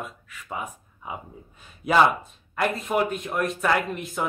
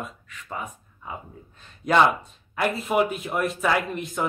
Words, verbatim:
Spaß haben will. Ja, eigentlich wollte ich euch zeigen, wie ich so